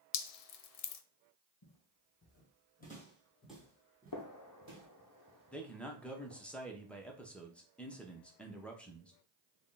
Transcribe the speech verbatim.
They cannot govern society by episodes, incidents, and eruptions.